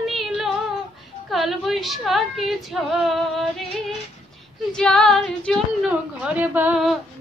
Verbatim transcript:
নিল কাল বৈশাখী ঝড়ে, যার জন্য ঘরে বা